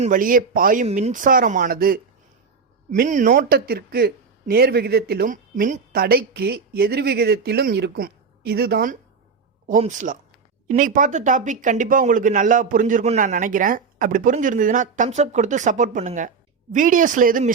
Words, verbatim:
வழியே பாயும் மின்சாரமானது மின் நோட்டத்திற்கு நேர்விகிதத்திலும் மின் தடைக்கு எதிர்விகிதத்திலும் இருக்கும். இதுதான் ஓம்ஸ் லா. இன்றைக்கி பார்த்த டாபிக் கண்டிப்பாக உங்களுக்கு நல்லா புரிஞ்சிருக்கும்னு நான் நினைக்கிறேன். அப்படி புரிஞ்சிருந்ததுன்னா தம்ஸ் அப் கொடுத்து சப்போர்ட் பண்ணுங்கள். வீடியோஸில் எதுவும்